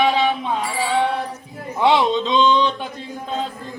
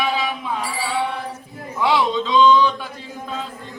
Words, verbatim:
महाराज अवधूत चिंता